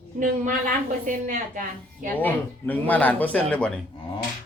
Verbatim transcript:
หนึ่งมาล้านเปอร์เซ็นต์เนี่ยอาจารย์เขียนเลยหนึ่งมาล้านเปอร์เซ็นต์เลยบ่นี่อ๋อ